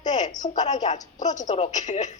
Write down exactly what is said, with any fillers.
때 손가락이 아주 부러지도록